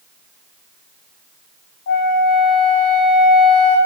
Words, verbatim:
(no speech)